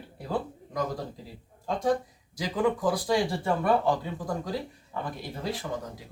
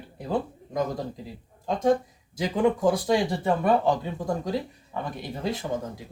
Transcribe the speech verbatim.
এবং নগদান ক্রেডিট, অর্থাৎ যে কোনো খরচটাই যদি আমরা অগ্রিম প্রদান করি আমাকে এইভাবেই সমাধানটি